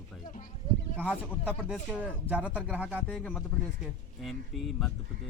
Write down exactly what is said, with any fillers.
कहाँ से? उत्तर प्रदेश के ज़्यादातर ग्राहक आते हैं कि मध्य प्रदेश के? एमपी, मध्य प्रदेश।